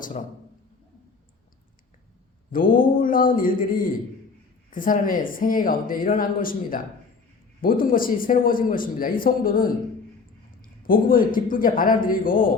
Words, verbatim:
것처럼 놀라운 일들이 그 사람의 생애 가운데 일어난 것입니다. 모든 것이 새로워진 것입니다. 이 성도는 복음을 기쁘게 받아들이고